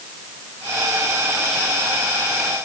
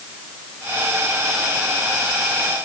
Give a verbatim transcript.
(no speech)